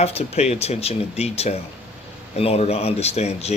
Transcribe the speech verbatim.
have to pay attention to detail in order to understand J